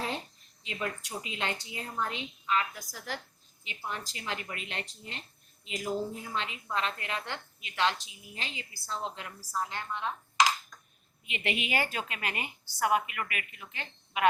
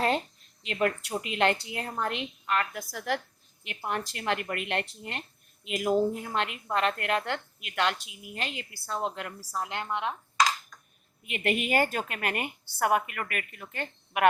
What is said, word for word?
है। ये बड़ छोटी इलायची है हमारी आठ दस अदद, ये पाँच छः हमारी बड़ी इलायची हैं, ये लौंग है हमारी बारह तेरह अदद, ये दालचीनी है, ये पिसा हुआ गरम मसाला है हमारा, ये दही है जो कि मैंने सवा किलो डेढ़ किलो के बराबर